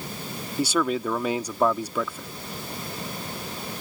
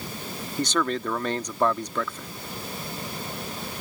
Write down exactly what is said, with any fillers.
He surveyed the remains of Bobby's breakfast.